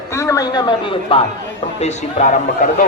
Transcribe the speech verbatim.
तीन महीने में भी एक बार तुम पेशी प्रारंभ कर दो।